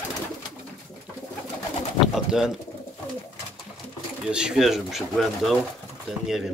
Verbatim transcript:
A ten jest świeżym przybłędą. Ten nie wiem.